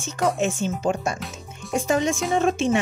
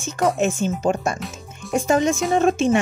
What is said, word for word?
físico es importante. Establece una rutina